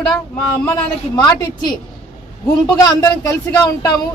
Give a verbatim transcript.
కూడా మా అమ్మ నాన్నకి మాట ఇచ్చి గుంపుగా అందరం కలిసిగా ఉంటాము.